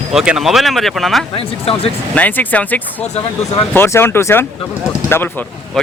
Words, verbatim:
ఓకేనా mobile number చెప్పండి అన్న. Nine six seven six nine six seven six four seven two seven four seven two seven double four double four